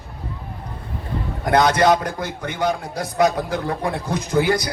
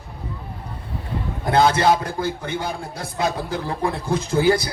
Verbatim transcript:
અને આજે આપણે કોઈ પરિવારને દસ બાર પંદર લોકોને ખુશ જોઈએ છે?